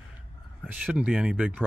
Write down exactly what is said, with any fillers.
That shouldn't be any big problem.